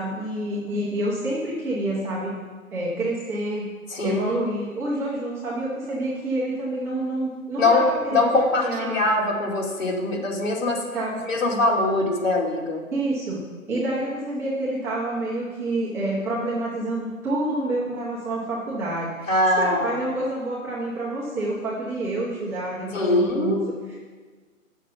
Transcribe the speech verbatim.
E e eu sempre queria, sabe, eh, crescer, Sim. evoluir, os dois juntos, sabe, e eu percebia que ele também não não não estava Não não querendo caminhar compartilhava com você do me das mesmas dos mesmos valores, né, amiga. Isso. E daí eu percebia que ele estava meio que, eh, problematizando tudo meu com relação à faculdade. Espera, faz Ah. uma coisa boa pra mim e pra você, o fato de eu estudar, de fazer um Sim. curso